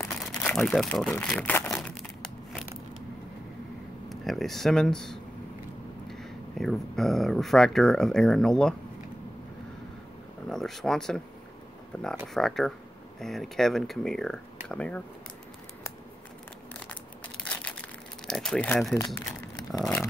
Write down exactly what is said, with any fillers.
I like that photo too. Have a Simmons, a uh, refractor of Aaron Nola, another Swanson, but not refractor, and a Kevin Kamier. Kamier? I actually have his uh,